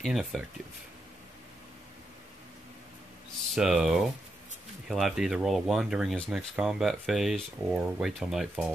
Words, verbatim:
ineffective. So he'll have to either roll a one during his next combat phase or wait till nightfall